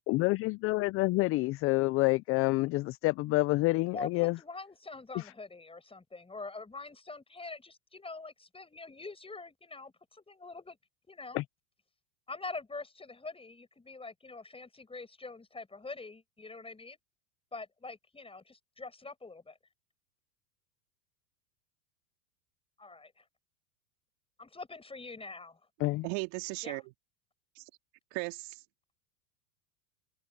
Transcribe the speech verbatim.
No, she still wears a hoodie, so like um just a step above a hoodie, I Or put guess. rhinestones on the hoodie or something, or a rhinestone pin. Just, you know, like spit, you know, use your, you know, put something a little bit, you know. I'm not averse to the hoodie. You could be like, you know, a fancy Grace Jones type of hoodie. You know what I mean? But like, you know, just dress it up a little bit. All right. I'm flipping for you now. Right. Hey, this is Yeah. Sherry. Chris,